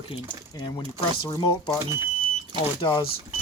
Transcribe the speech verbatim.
working. And when you press the remote button, all it does